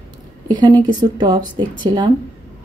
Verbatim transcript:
এখানে কিছু টপস দেখছিলাম